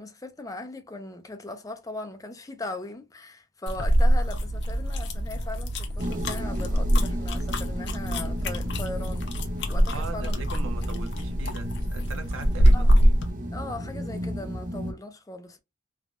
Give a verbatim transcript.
لما سافرت مع اهلي كن كانت الاسعار طبعا ما كانش فيه تعويم. فوقتها لما سافرنا عشان هي فعلا ستاشر ساعة بالقطر، احنا سافرناها طي- طيران. وقتها كانت اه ده فعلا تلاقيكم ما طولتش فيه، ده ثلاث ساعات تقريبا. اه اه حاجة زي كده، ما طولناش خالص.